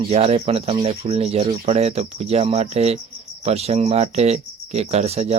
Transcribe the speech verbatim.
જ્યારે પણ તમને ફૂલની જરૂર પડે તો પૂજા માટે, પ્રસંગ માટે કે ઘર સજાવવા